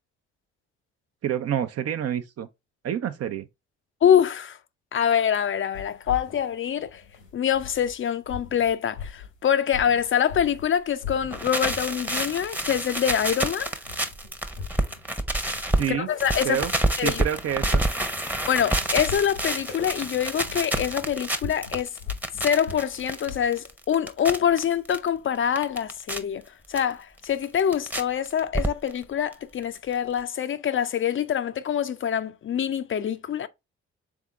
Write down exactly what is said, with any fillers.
Creo que no, serie no he visto. Hay una serie. Uf, a ver, a ver, a ver, acabas de abrir mi obsesión completa. Porque, a ver, está la película que es con Robert Downey junior, que es el de Iron Man. Creo que Sí, esa, esa fue creo. la Sí, serie. creo que esa. Bueno, esa es la película y yo digo que esa película es cero por ciento, o sea, es un uno por ciento comparada a la serie. O sea, si a ti te gustó esa, esa película, te tienes que ver la serie, que la serie es literalmente como si fuera mini película.